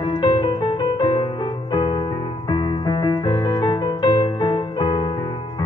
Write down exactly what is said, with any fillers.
(no speech)